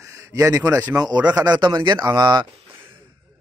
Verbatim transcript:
yani kuna simang order khana taman gen anga